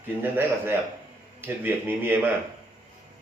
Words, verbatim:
กินจังได๋ก็แซ่บเฮ็ดเวียกมีเมียมา